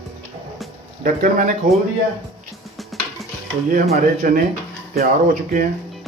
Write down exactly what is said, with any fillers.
ढक्कन मैंने खोल दिया। तो ये हमारे चने तैयार हो चुके हैं।